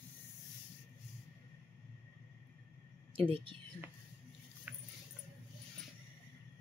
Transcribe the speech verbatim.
देखिए